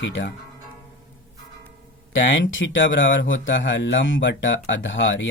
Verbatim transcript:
Theta. Tan theta बराबर होता है लंब बटा आधार।